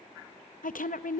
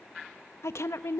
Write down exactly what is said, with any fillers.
I cannot remember.